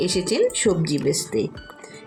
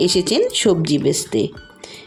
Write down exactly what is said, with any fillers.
এসেছেন সবজি বেচতে।